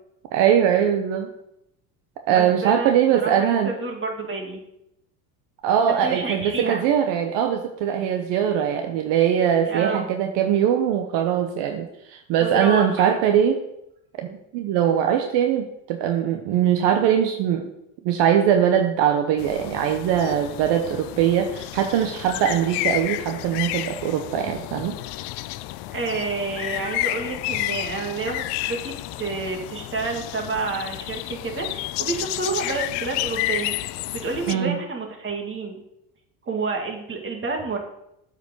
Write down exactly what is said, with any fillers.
ايوه ايوه بالظبط. آه، بس مش عارفه ليه بصراحة حاجة بسالها. تزور برضو بالي. اه بس مش كانت، هنعيش بس كانت فيها. زياره يعني، اه بالظبط، لا هي زياره يعني اللي هي سياحه اه. كده كام يوم وخلاص يعني. بس انا ونروح مش عارفه بعدين. ليه لو عشت يعني تبقى م- مش عارفه ليه مش مش عايزه بلد عربيه يعني، عايزه بلد اوروبيه، حتى مش حابه امريكا قوي، حابه ان هي تبقى في اوروبا يعني، فاهمه. آه عايزة اقولك ان انا ليا واحدة صاحبتي بت- بتشتغل تبع شركة كده، وبيسافروها بلد بلاد اوروبية. بتقولي مش زي ما احنا متخيلين. هو الب- البلد